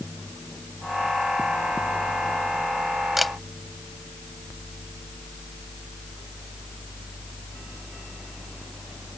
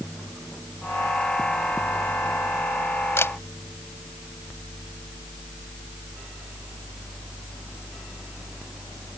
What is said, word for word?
(no speech)